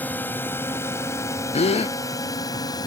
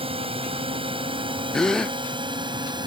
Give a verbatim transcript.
(no speech)